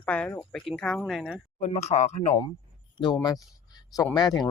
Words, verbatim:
ไปแล้วลูกไปกินข้าวข้างในนะคนมาขอขนมดูมาส่งแม่ถึง